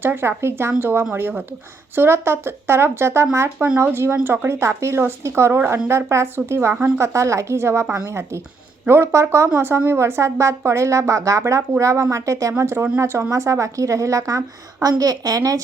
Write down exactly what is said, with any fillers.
Traffic jam જોવા મળ્યો હતો. સુરત તરફ જતા માર્ગ પર નવજીવન ચોકડી તાપી લોસથી કરોડ અંડરપાસ સુધી વાહન કતાર લાગી જવા પામી હતી. રોડ પર કમોસમી વરસાદ બાદ પડેલા ગાબડા પુરાવા માટે તેમજ રોડના ચોમાસા બાકી રહેલા કામ અંગે એન એચ